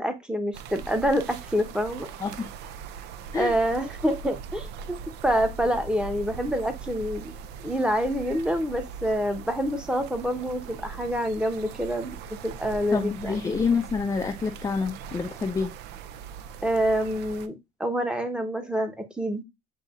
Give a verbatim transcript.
اكل مش تبقى ده الاكل، فاهمه؟ آه، ف... فلا يعني بحب الاكل التقيل عادي جدا، بس آه، بحب السلطه برضه تبقى حاجه على الجنب كده بتبقى طب لذيذه. ايه مثلا الاكل بتاعنا اللي بتحبيه؟ آم، ورق عنب مثلا اكيد.